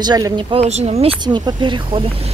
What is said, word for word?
Лежали в неположенном месте, не по переходу.